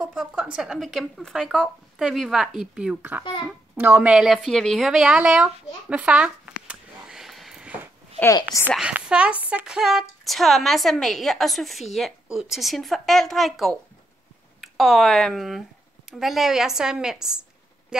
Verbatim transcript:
popcorn, selvom vi gemte dem fra i går, da vi var i biografen. Ja. Nå, Male og fire, vil I høre, hvad jeg har lavet ja. med far? Ja. Altså, først så kørte Thomas, Amalie og Sofia ud til sine forældre i går. Og øhm, hvad lavede jeg så imens? Jeg